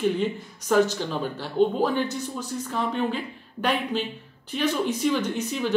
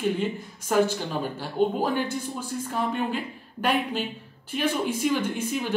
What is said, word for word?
के लिए सर्च करना पड़ता है, और वो एनर्जी सोर्सेज कहाँ पे होंगे, डाइट में, ठीक है। सो इसी वजह इसी वजह